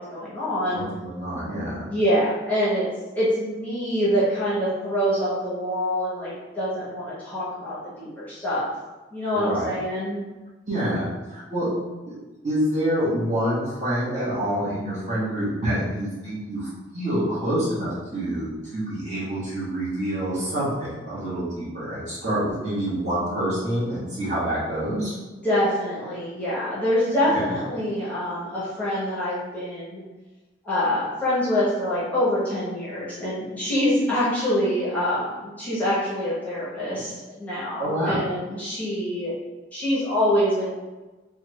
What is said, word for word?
going on. What's going on, yeah. Yeah, and it's it's me that kinda throws up the wall and, like, doesn't wanna talk about the deeper stuff. You know what I'm Right. saying? Yeah. Well, I is there one friend at all in your friend group that you think you feel close enough to, to be able to reveal something a little deeper and start with maybe one person and see how that goes? Definitely, yeah. There's Okay. definitely, um, a friend that I've been, uh, friends with for, like, over ten years, and she's actually, um, she's actually a therapist Oh, now, wow. and she she's always been